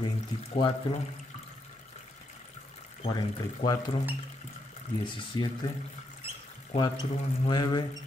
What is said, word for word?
veinticuatro, cuarenta y cuatro, diecisiete, cuatro, nueve,